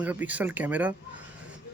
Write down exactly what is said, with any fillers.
megapixel camera